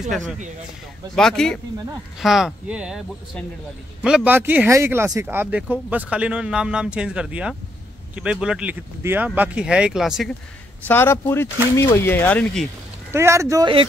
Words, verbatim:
बाकी हाँ ये है स्टैंडर्ड वाली, मतलब बाकी है ये क्लासिक। आप देखो बस खाली इन्होंने नाम नाम चेंज कर दिया कि भाई बुलेट लिख दिया, बाकी है ये क्लासिक। सारा पूरी थीम ही वही है यार इनकी। तो यार जो एक